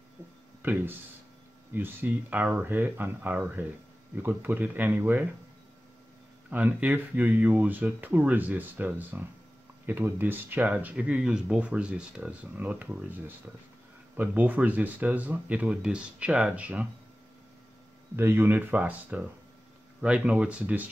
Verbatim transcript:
place. You see arrow here and arrow here. You could put it anywhere. And if you use uh, two resistors, uh, it would discharge. If you use both resistors, uh, not two resistors, but both resistors, uh, it would discharge uh, the unit faster. Right now it's discharging